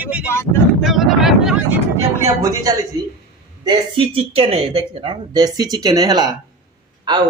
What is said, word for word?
भोजी चली देसी चिकेन देखिए ना देसी चिकेन है आ